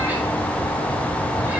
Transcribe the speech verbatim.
(no speech)